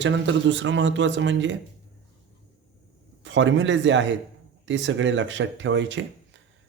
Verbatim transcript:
त्याच्यानंतर दुसरं महत्त्वाचं म्हणजे फॉर्म्युले जे आहेत ते सगळे लक्षात ठेवायचे.